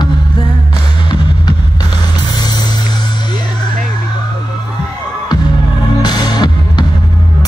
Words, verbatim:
(no speech)